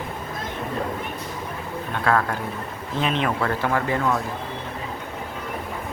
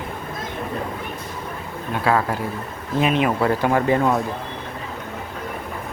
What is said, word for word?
નકા કરે અહીંયા નહીં આવું પડે તમારે બેનો આવજો.